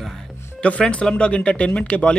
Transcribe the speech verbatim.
तो friends, Slumdog entertainment के बॉलीवुड